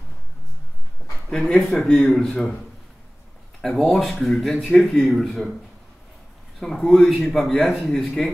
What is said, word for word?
den eftergivelse af vores skyld, den tilgivelse, som Gud i sin barmhjertighed skænker